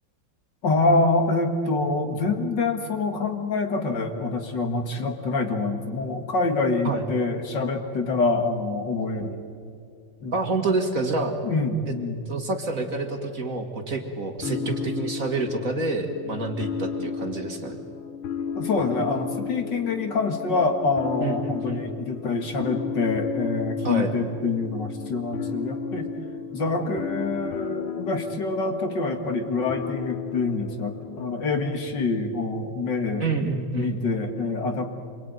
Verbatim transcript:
ああ、えっと、全然その考え方で私は間違ってないと思います。もう海外はい。で喋ってたら、あの、覚える。あ、本当ですか。じゃあ、うん。えっと、サクさんが行かれた時も、こう結構積極的に喋るとかで学んでいったっていう感じですかね。そうですね。あの、スピーキングに関しては、あの、うんうん本当にうん。絶対喋って、えー聞いてっはい。ていうのが必要なんですけど、やっぱり座学が必要な時は、やっぱりライティングっていうんですが、あの、エービーシー を目でうんうんう見て、えん。ーアダ